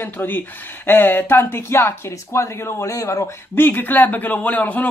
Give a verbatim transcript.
centro di eh, tante chiacchiere, squadre che lo volevano, big club che lo volevano, sono